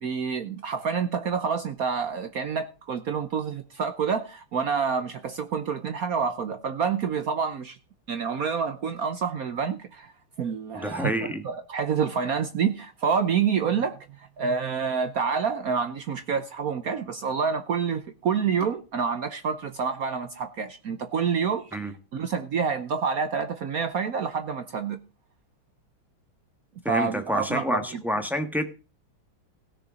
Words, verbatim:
بي- حرفيا انت كده خلاص، انت كانك قلت لهم طز في اتفاقكم ده، وانا مش هكسبكم انتوا الاثنين حاجه وهاخدها. فالبنك بي طبعا مش يعني، عمرنا ما هنكون انصح من البنك في ال- ده حقيقي. في حته الفاينانس دي. فهو بيجي يقول لك آه تعالى انا ما عنديش مشكله تسحبهم كاش، بس والله انا كل كل يوم، انا ما عندكش فتره سماح بقى لما تسحب كاش، انت كل يوم مم. فلوسك دي هيتضاف عليها ثلاثة في المية فايده لحد ما تسدد. فهمتك. فبيبقى وعشان مبلغ وعشان, بسيط. وعشان كده